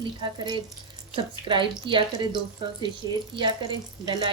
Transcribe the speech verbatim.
लिखा करें, सब्सक्राइब किया करें, दोस्तों से शेयर किया करें, बेल